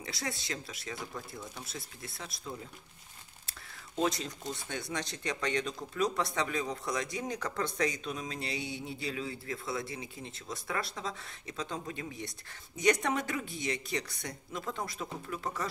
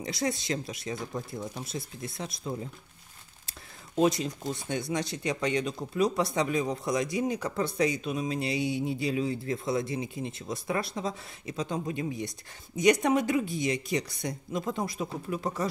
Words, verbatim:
шесть с чем-то ж я заплатила, там шесть пятьдесят, что ли. Очень вкусный. Значит, я поеду куплю, поставлю его в холодильник. Простоит он у меня и неделю, и две в холодильнике, ничего страшного. И потом будем есть. Есть там и другие кексы, но потом что куплю, покажу.